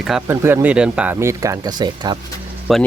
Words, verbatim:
ครับเพื่อนๆมีเดินป่ามีดการเกษตรครับวัน